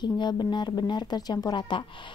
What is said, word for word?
hingga benar-benar tercampur rata.